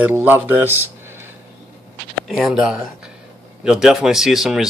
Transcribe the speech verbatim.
I love this, and uh, you'll definitely see some results.